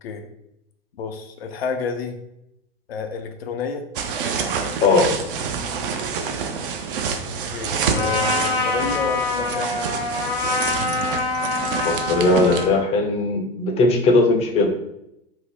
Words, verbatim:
اوكي. بص الحاجة دي آه، إلكترونية. اه. اوكي. آه، بطارية ولا شاحن؟ بطارية ولا شاحن؟ بتمشي كده وتمشي كده.